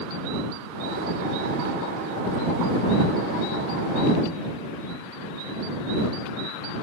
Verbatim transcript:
(no speech)